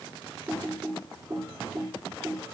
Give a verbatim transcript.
(no speech)